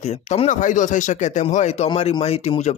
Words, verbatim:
તમને ફાયદો થઈ શકે તેમ હોય તો અમારી માહિતી મુજબ